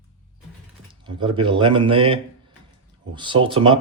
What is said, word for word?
I've got a bit of lemon there. We'll salt them up.